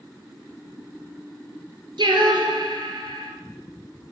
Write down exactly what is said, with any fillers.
Girl